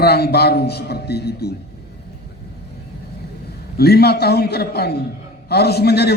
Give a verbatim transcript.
perang baru seperti itu. Lima tahun ke depan harus menjadi